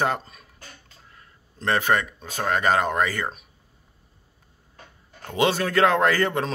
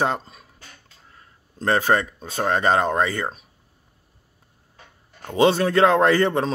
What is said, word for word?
Stop. Matter of fact, sorry, I got out right here. I was going to get out right here, but I'm